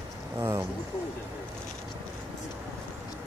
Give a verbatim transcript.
Um,